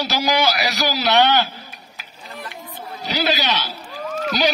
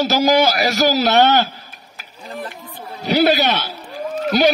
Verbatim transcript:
Kamu esok na, hindi ka.